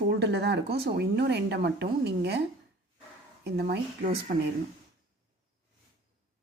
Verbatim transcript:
ஃபோல்டில் தான் இருக்கும். ஸோ இன்னொரு எண்டை மட்டும் நீங்கள் இந்த மாதிரி க்ளோஸ் பண்ணிடணும்.